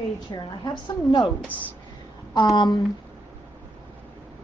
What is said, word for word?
page here, and I have some notes. Um,